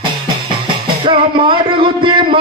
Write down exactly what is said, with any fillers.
மாடு குத்தி